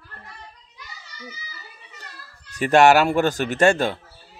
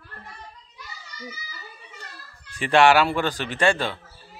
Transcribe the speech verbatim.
সীতা আরাম করে শুবি, তাই তো?